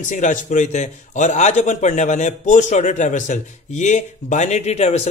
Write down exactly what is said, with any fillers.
सिंह राजपुरोहित है और आज अपन पढ़ने वाले हैं पोस्ट ऑर्डर ट्रैवर्सल। ये बाइनरी ट्रैवर्सल